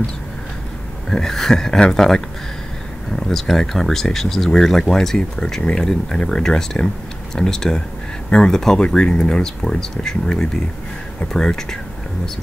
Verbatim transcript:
I thought, like, I don't know, this guy conversation, this is weird, like, why is he approaching me? I didn't, I never addressed him. I'm just a member of the public reading the notice boards, so I shouldn't really be approached unless it's